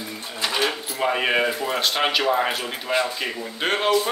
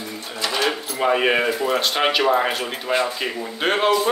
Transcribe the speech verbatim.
Uh, toen wij uh, voor het strandje waren en zo lieten wij elke keer gewoon de deur open.